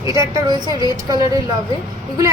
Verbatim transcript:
এটা একটা রয়েছে রেড কালারের লাভে, এগুলো